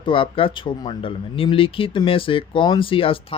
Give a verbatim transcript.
तो आपका क्षोभ मंडल में निम्नलिखित में से कौन सी स्थान